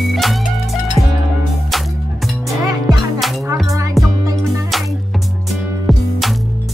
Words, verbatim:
(no speech)